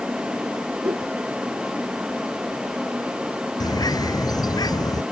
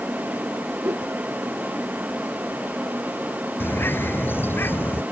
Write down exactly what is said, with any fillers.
(no speech)